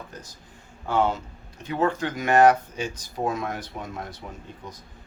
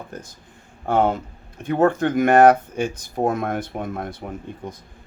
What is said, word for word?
office. Um, if you work through the math, it's four minus one minus one equals